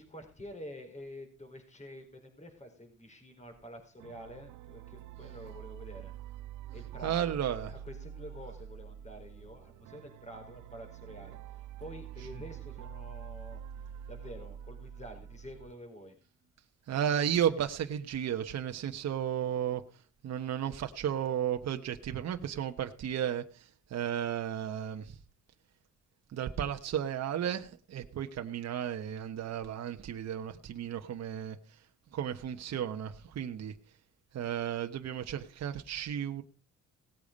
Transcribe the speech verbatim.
Il quartiere è dove c'è il bed and breakfast è vicino al Palazzo Reale, perché quello lo volevo vedere. E il Prato. A Allora, queste due cose volevo andare io, al Museo del Prato e al Palazzo Reale. Poi per il resto sono davvero col guinzaglio, ti seguo dove vuoi. ah, io basta che giro, cioè nel senso non, non faccio progetti. Per me possiamo partire eh, dal Palazzo Reale e poi camminare e andare avanti, vedere un attimino come, come funziona. Quindi eh, dobbiamo cercarci